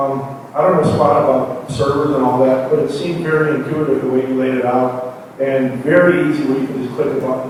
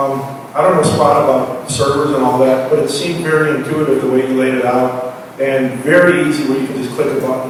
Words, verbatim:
Um, I don't know spot about servers and all that, but it seemed very intuitive the way you laid it out, and very easy where you can just click a button